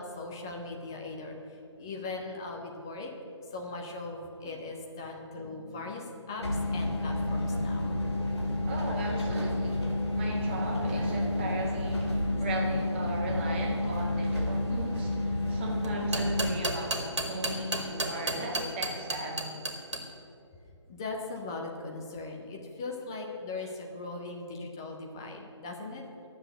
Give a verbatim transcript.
social media either. Even uh, with work, so much of it is done through various apps and platforms now. Oh, absolutely. My job is entirely rely, uh, reliant on digital tools. Sometimes I worry about colleagues who are less tech savvy. That's a valid concern. It feels like there is a growing digital divide, doesn't it?